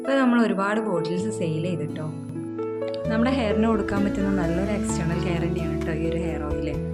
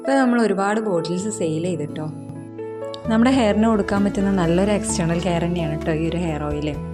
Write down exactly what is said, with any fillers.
ഇപ്പോൾ നമ്മൾ ഒരുപാട് ബോട്ടിൽസ് സെയിൽ ചെയ്തിട്ടോ. നമ്മുടെ ഹെയറിന് കൊടുക്കാൻ പറ്റുന്ന നല്ലൊരു എക്സ്റ്റേണൽ കെയർ തന്നെയാണ് കേട്ടോ ഈ ഒരു ഹെയർ ഓയിൽ.